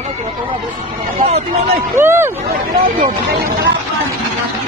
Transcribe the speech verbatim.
Tingnan mo.